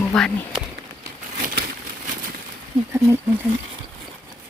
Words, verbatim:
เมื่อวานนี้นี่ก็นึกเหมือนกัน